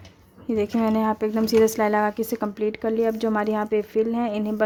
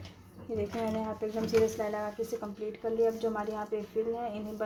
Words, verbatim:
ये देखिए मैंने यहाँ पे एकदम सीधा सिलाई लगा के इसे कंप्लीट कर लिया। अब जो हमारे यहाँ पे फिल हैं इन्हें